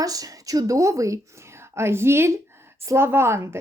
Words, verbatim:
Наш чудовий гель з лаванди.